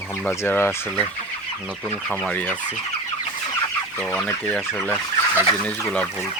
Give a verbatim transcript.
আমরা যারা আসলে নতুন খামারি আছি তো অনেকেই আসলে এই জিনিসগুলা ভুল